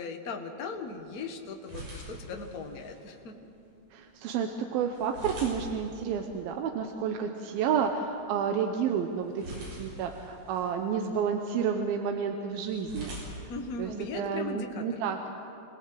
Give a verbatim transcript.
И там, и там есть что-то, вот, что тебя наполняет. Слушай, это такой фактор, конечно, интересный, да, вот насколько тело а, реагирует на вот эти какие-то а, несбалансированные моменты в жизни. То Мгм. есть И это это прям не индикатор. так.